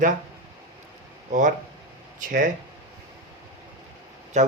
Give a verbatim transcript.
और छः